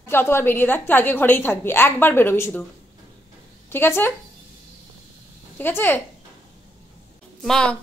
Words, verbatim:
অতবার বেরিয়ে থাক, তুই আজকে ঘরেই থাকবি, একবার বেরোবি শুধু, ঠিক আছে? ঠিক আছে মা?